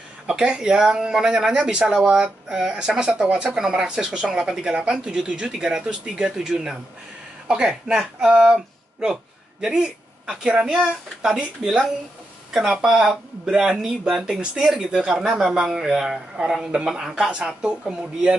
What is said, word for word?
Oke, okay, yang mau nanya-nanya bisa lewat uh, S M S atau WhatsApp ke nomor akses nol delapan tiga delapan tujuh tujuh tiga nol nol tiga tujuh enam. Oke, okay, nah uh, bro, jadi akhirannya tadi bilang kenapa berani banting setir gitu, karena memang ya orang demen angka satu, kemudian